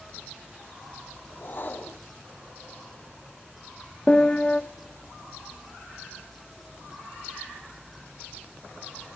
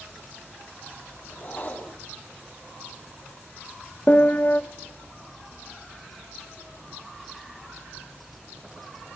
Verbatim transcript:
(no speech)